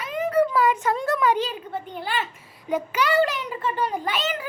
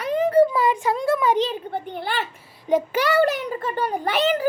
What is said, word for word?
சங்கு மாதிரி சங்கு மாதிரியே இருக்குது பார்த்தீங்களா. இந்த கேவ் லைன் இருக்கட்டும், அந்த லைன்